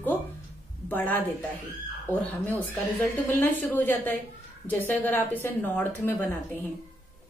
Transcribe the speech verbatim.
को बढ़ा देता है और हमें उसका रिजल्ट मिलना शुरू हो जाता है। जैसे अगर आप इसे नॉर्थ में बनाते हैं